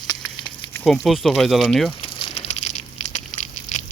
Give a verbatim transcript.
Komposto faydalanıyor.